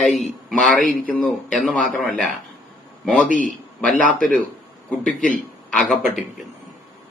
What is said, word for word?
ായി മാറിയിരിക്കുന്നു എന്ന് മാത്രമല്ല മോദി വല്ലാത്തൊരു കുടുക്കിൽ അകപ്പെട്ടിരിക്കുന്നു.